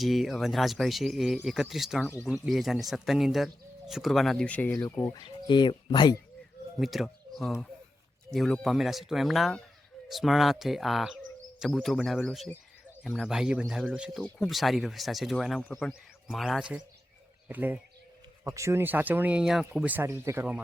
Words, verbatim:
જે વનરાજભાઈ છે એ એકત્રીસ ત્રણ ઓગણ બે હજાર ને સત્તરની અંદર શુક્રવારના દિવસે એ લોકો એ ભાઈ મિત્ર દેવલોક પામેલા છે. તો એમના સ્મરણાર્થે આ ચબૂતરો બનાવેલો છે, એમના ભાઈએ બંધાવેલો છે. તો ખૂબ સારી વ્યવસ્થા છે. જો એના ઉપર પણ માળા છે, એટલે પક્ષીઓની સાચવણી અહીંયા ખૂબ સારી રીતે કરવામાં